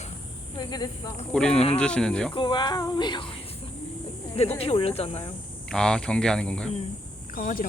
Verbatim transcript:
왜 그랬어? 꼬리는 흔드시는데요? 고마워 이러고 있어. 근데 높이 올렸잖아요. 아, 경계하는 건가요? 응. 강아지랑